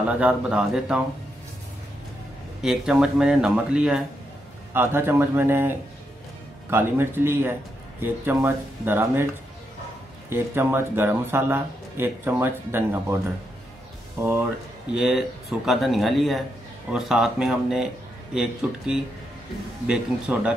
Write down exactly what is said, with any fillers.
मसाला jar बता देता हूँ। एक चम्मच मैंने नमक लिया है, आधा चम्मच मैंने काली मिर्च ली है, एक चम्मच दरा मिर्च, एक चम्मच गरम मसाला, एक चम्मच धनिया पाउडर और ये सूखा धनिया लिया है और साथ में हमने एक चुटकी बेकिंग सोडा